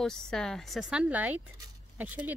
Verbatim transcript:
sa, sa sunlight. Actually